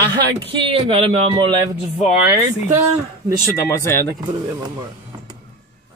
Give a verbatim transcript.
Aqui, agora meu amor leva de volta. Sim. Deixa eu dar uma olhada aqui pra ver, meu amor.